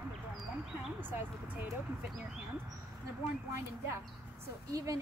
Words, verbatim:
They're born one pound, the size of a potato, can fit in your hand, and they're born blind and deaf. So even